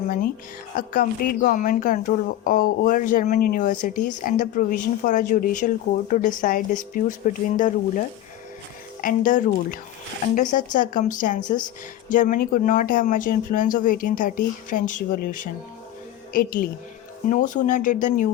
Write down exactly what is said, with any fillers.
Germany, a complete government control over German universities, and the provision for a judicial court to decide disputes between the ruler and the ruled. Under such circumstances, Germany could not have much influence of eighteen thirty French Revolution. Italy. No sooner did the news